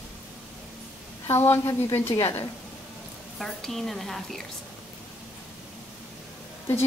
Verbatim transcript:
How long have you been together? Thirteen and a half years.